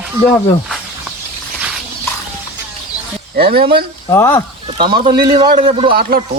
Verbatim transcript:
બેહો બેહો હે મેમન હા તમારે તો લીલી વાડ છે બધું આટલો